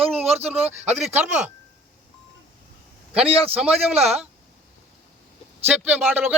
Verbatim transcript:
ఓర్చున్నావు అది నీ కర్మ. కానీ సమాజంలో చెప్పే మాటలు